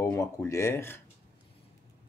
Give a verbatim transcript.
Uma colher.